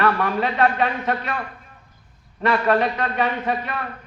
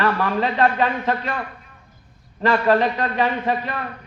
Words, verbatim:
ના મામલતદાર જાણી શક્યો, ના કલેક્ટર જાણી શક્યો,